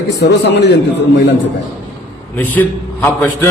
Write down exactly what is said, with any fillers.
की सर्वसामान्य जनतेचं महिलांचं काय? निश्चित हा प्रश्न